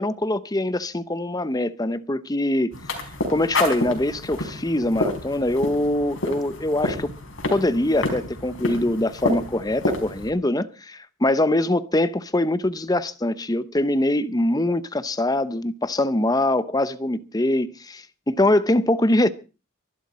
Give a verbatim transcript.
não coloquei ainda assim como uma meta, né? Porque, como eu te falei, na vez que eu fiz a maratona, eu, eu, eu acho que eu poderia até ter concluído da forma correta, correndo, né? Mas, ao mesmo tempo, foi muito desgastante. Eu terminei muito cansado, passando mal, quase vomitei. Então, eu tenho um pouco de